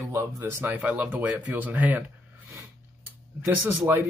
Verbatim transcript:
I love this knife. I love the way it feels in hand. This is lighting